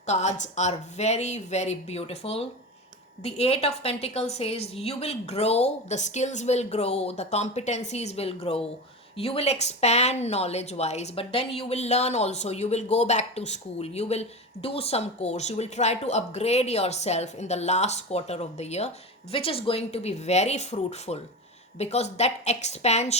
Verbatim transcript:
cards are very, very beautiful. The Eight of Pentacles says you will grow, the skills will grow, the competencies will grow. You will expand knowledge-wise, but then you will learn also. You will go back to school. You will do some course. You will try to upgrade yourself in the last quarter of the year, which is going to be very fruitful because that expansion